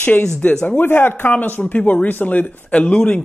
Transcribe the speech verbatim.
chase this. I mean, we've had comments from people recently alluding